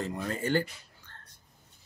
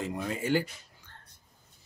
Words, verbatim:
nueve L.